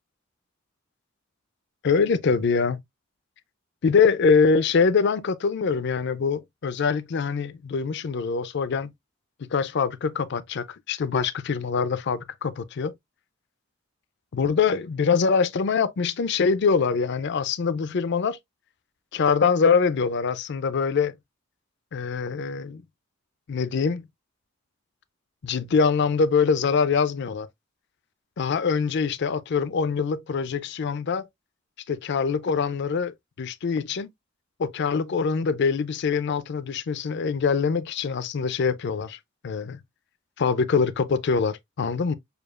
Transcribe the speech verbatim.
Öyle tabii ya. Bir de e, şeye de ben katılmıyorum yani bu özellikle hani duymuşsundur Volkswagen birkaç fabrika kapatacak. İşte başka firmalar da fabrika kapatıyor. Burada biraz araştırma yapmıştım. Şey diyorlar yani aslında bu firmalar kardan zarar ediyorlar. Aslında böyle e, ne diyeyim ciddi anlamda böyle zarar yazmıyorlar. Daha önce işte atıyorum on yıllık projeksiyonda işte karlılık oranları düştüğü için o karlılık oranı da belli bir seviyenin altına düşmesini engellemek için aslında şey yapıyorlar. E, fabrikaları kapatıyorlar. Anladın mı?